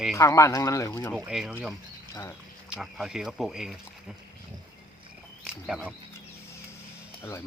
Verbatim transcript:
เองข้างบ้านทั้งนั้นเลยคุณผู้ชมปลูกเองคุณผู้ชมอ่าอ่ะผักชีก็ปลูกเองจับเอาอร่อย